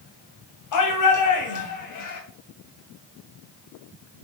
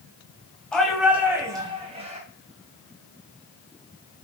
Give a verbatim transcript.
Are you ready?